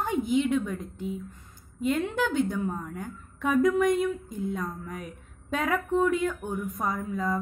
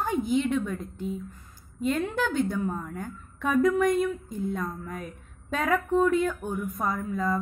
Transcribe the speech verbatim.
ஈடுபடுத்தி எந்த விதமான கடுமையும் இல்லாமல் பெறக்கூடிய ஒரு ஃபார்முலா